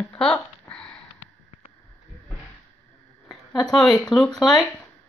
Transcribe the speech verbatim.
cup. That's how it looks like.